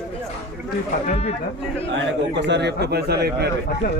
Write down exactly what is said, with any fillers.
ఆయనకు ఒక్కసారి చెప్తే పైసలు చెప్పినారు.